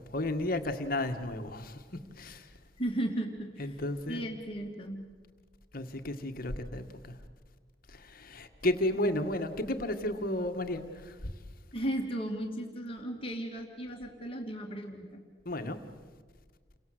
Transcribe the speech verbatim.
Hoy en día casi nada es nuevo. Entonces, sí, es cierto. Así que sí, creo que esa época. ¿Qué te, bueno, bueno, ¿qué te pareció el juego, María? Estuvo muy chistoso. Ok, iba, iba a hacerte la última pregunta. Bueno.